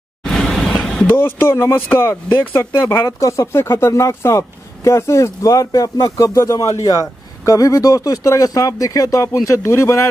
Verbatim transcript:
दोस्तों नमस्कार। देख सकते हैं भारत का सबसे खतरनाक सांप कैसे इस द्वार पे अपना कब्जा जमा लिया है। कभी भी दोस्तों इस तरह के सांप दिखे तो आप उनसे दूरी बनाए